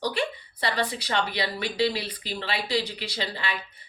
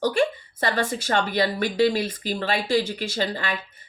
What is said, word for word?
Okay, Sarva Shiksha Abhiyan, Midday Meal Scheme, Right to Education Act,